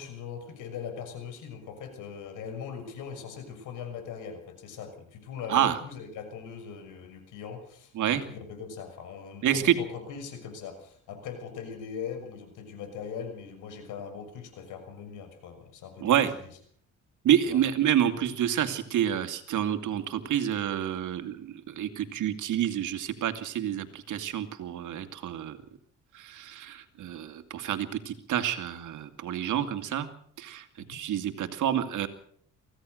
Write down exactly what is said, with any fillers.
je suis dans un truc à aider la personne aussi. Donc en fait, euh, réellement, le client est censé te fournir le matériel. En fait, c'est ça. Donc, tu tournes la Ah, pelouse avec la tondeuse euh, du, du client, un ouais. truc un peu comme ça. Enfin, en- Mais dans est-ce que... d'autres entreprises, c'est comme ça. Après, pour tailler des haies, bon, ils ont peut-être du matériel, mais moi j'ai quand même un bon truc, je préfère prendre le mien, tu vois. Donc, c'est un peu Ouais. différent. Mais Tu vois. m- même en plus de ça, si tu es, si t'es en auto-entreprise euh, et que tu utilises, je sais pas, tu sais, des applications pour euh, être, euh, euh, pour faire des petites tâches euh, pour les gens comme ça, euh, tu utilises des plateformes. euh,